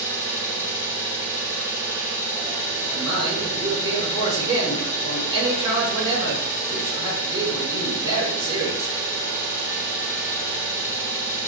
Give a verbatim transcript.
Mine will appear before us again on any charge whatever. We shall have to deal with you very seriously.